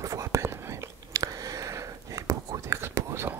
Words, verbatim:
On le voit à peine, mais il y avait beaucoup d'exposants.